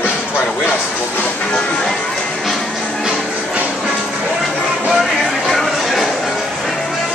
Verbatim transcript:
Trying to win us. What we want to